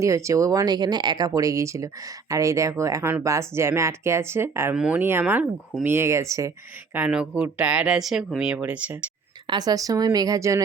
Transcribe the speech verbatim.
হচ্ছে, ও বোন এখানে একা পড়ে গিয়েছিল। আর এই দেখো এখন বাস জ্যামে আটকে আছে, আর মনি আমার ঘুমিয়ে গেছে, কারণ ও খুব টায়ার্ড আছে, ঘুমিয়ে পড়েছে। আসার সময় মেঘার জন্য